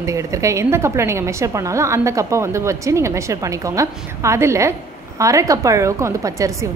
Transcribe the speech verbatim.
வந்து எடுத்திருக்கேன். எந்த கப்பில் நீங்கள் மெஷர் பண்ணாலும் அந்த கப்பை வந்து வச்சு நீங்கள் மெஷர் பண்ணிக்கோங்க. அதில் அரை கப் அளவுக்கு வந்து பச்சரிசி